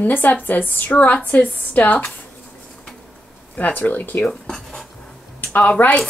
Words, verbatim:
And this up says Struts his stuff. That's really cute. Alright,